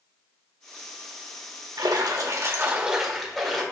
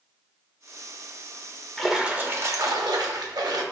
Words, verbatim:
(no speech)